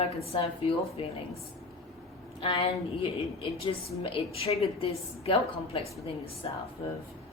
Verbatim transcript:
concern for your feelings, and you, it, it just it triggered this guilt complex within yourself of